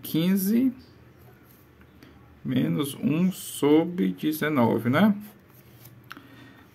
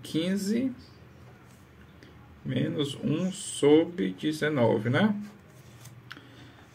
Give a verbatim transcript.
quinze menos um sobre dezenove, né?